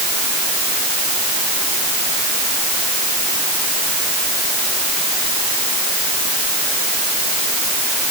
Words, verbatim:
(no speech)